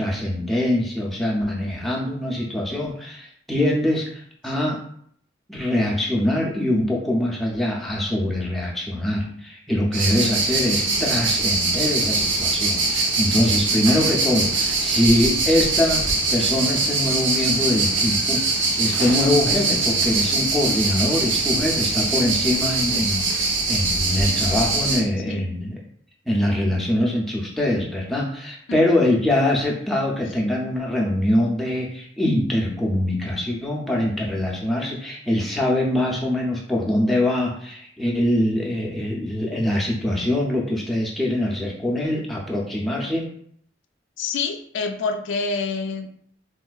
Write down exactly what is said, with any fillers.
ascendencia, o sea, manejando una situación, tiendes a reaccionar y un poco más allá, a sobrereaccionar. Y lo que debes hacer es trascender esa situación. Entonces, primero que todo, si esta persona, este nuevo miembro del equipo, este nuevo jefe, porque es un coordinador, es tu jefe, está por encima en, en, en el trabajo, en, en, en las relaciones entre ustedes, ¿verdad? Pero él ya ha aceptado que tengan una reunión de intercomunicación para interrelacionarse. Él sabe más o menos por dónde va el, el, el, la situación, lo que ustedes quieren hacer con él, aproximarse. Sí, eh, porque